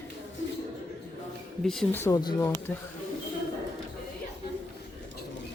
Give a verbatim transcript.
вісімсот злотих.